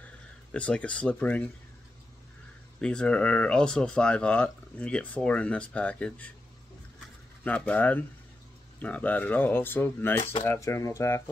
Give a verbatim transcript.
It's like a slip ring. These are, are also five aught. You get four in this package. Not bad. Not bad at all. Also nice to have terminal tackle.